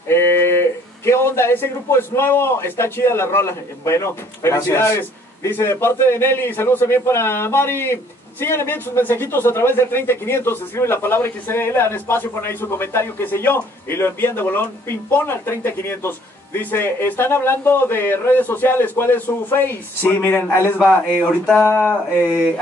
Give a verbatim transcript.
Eh, ¿Qué onda? Ese grupo es nuevo, está chida la rola. Bueno, felicidades. Gracias. Dice, de parte de Nelly, saludos también para Mari. Sigan enviando sus mensajitos a través del treinta quinientos, escriben la palabra que se le dan espacio, ponen ahí su comentario, qué sé yo, y lo envían de bolón ping-pong al treinta quinientos. Dice, están hablando de redes sociales, ¿cuál es su face? Sí, miren, ahí les va, eh, ahorita... Eh,